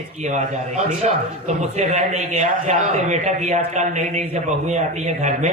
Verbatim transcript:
की आवाज आ रही थी, तो मुझसे रह नहीं गया। जानते बेटा कि आजकल नई नई जब बहुएं आती हैं घर में